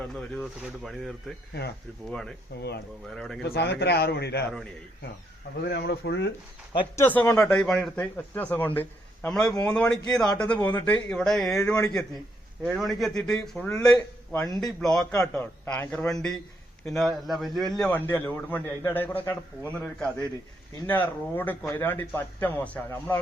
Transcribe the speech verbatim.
ഒരു ദിവസം കൊണ്ട് പണി തീർത്ത് ഒരു പോവാണ്. വേറെ എവിടെയെങ്കിലും ആറ് മണി ആറ് മണിയായി. അപ്പൊ നമ്മള് ഫുൾ ഒറ്റ ദിവസം കൊണ്ടാട്ടോ ഈ പണിയെടുത്ത്. ഒറ്റ ദിവസം കൊണ്ട് നമ്മള് മൂന്ന് മണിക്ക് നാട്ടിൽ നിന്ന് പോന്നിട്ട് ഇവിടെ ഏഴ് മണിക്ക് എത്തി. ഏഴ് മണിക്ക് എത്തിയിട്ട് ഫുള്ള് വണ്ടി ബ്ലോക്കാട്ടോ. ടാങ്കർ വണ്ടി പിന്നെ എല്ലാ വലിയ വലിയ വണ്ടിയാ, ലോഡ് വണ്ടി. അതിന്റെ ഇടയിൽ കൂടെ ഒക്കെ പോകുന്ന ഒരു കഥയില്. പിന്നെ റോഡ് കൊയിലാണ്ടി പറ്റ മോശമാണ്. നമ്മളെ